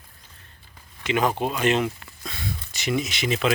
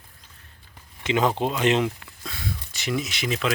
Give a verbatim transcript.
kinuha ko ay yung sini, sinipa